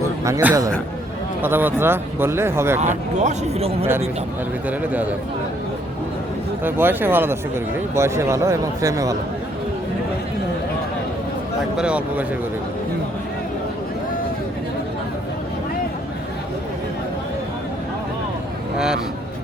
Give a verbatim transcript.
ভাঙে দেওয়া যাবে, কথাবার্তা বললে হবে একটা, এর ভিতরে এলে দেওয়া যাবে। তবে বয়সে ভালো দর্শক গরুগুলি, বয়সে ভালো এবং ফ্রেমে ভালো, একবারে অল্প বয়সের গরু। আর